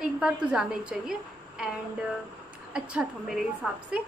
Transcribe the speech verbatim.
एक बार तो जाना ही चाहिए। एंड अच्छा था मेरे हिसाब से।